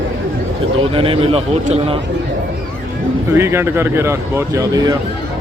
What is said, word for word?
ਤੇ ਦੋ ਦਿਨ ਇਹ ਮੇਲਾ ਹੋਰ ਚੱਲਣਾ। ਵੀਕਐਂਡ ਕਰਕੇ ਰਸ਼ ਬਹੁਤ ਜ਼ਿਆਦਾ ਆ।